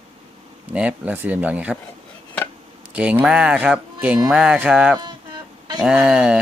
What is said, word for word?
เนฟรังสีเหลี่ยมหย่อนไงครับเก่งมากครับเก่งมากครับเออ